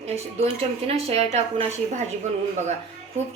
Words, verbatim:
दोन चमचे ना शेया टाकून अशी भाजी बनवून बघा, खूप